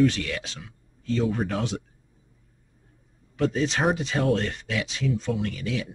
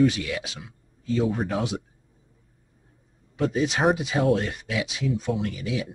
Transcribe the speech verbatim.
enthusiasm. He overdoes it. But it's hard to tell if that's him phoning it in.